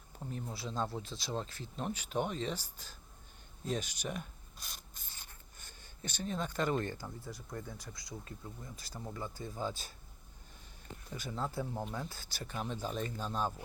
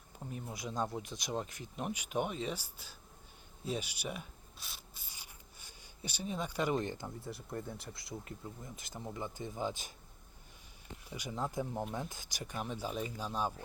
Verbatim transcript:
pomimo że nawłoć zaczęła kwitnąć, to jest jeszcze jeszcze nie nektaruje. Tam widzę, że pojedyncze pszczółki próbują coś tam oblatywać. Także na ten moment czekamy dalej na nawój.